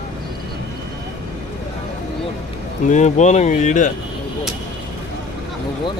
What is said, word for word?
నేను పోను ఈడే నువ్వు